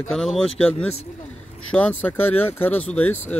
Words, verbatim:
Kanalıma hoş geldiniz. Şu an Sakarya Karasu'dayız.